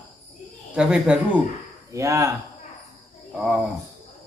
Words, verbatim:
Cabai baru. Ya. Oh.